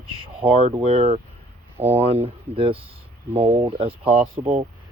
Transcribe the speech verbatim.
hardware on this mold as possible.